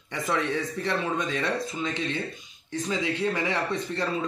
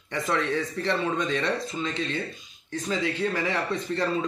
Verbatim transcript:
Sorry speaker mode में दे रहा है सुनने के लिए। इसमें देखिए मैंने आपको स्पीकर मोड